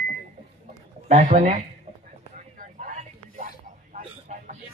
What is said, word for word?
batsman name